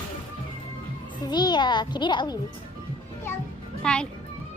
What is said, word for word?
دي كبيره قوي انت. يلا تعالي.